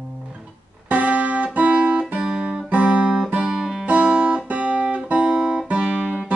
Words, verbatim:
(no speech)